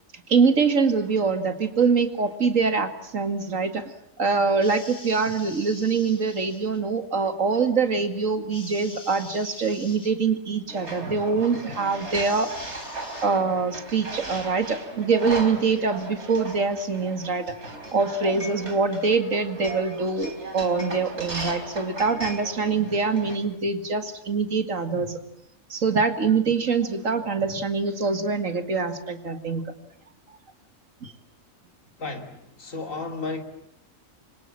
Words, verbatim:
Imitations will be all the people may copy their accents, right? Uh, like if we are listening in the radio, no, uh, all the radio VJs are just uh, imitating each other. They won't have their uh, speech, uh, right? They will imitate uh, before their seniors, right? Or phrases what they did they will do on their own, right? So without understanding their meaning they just imitate others. So that imitations without understanding is also a negative aspect, I think. Right. So on my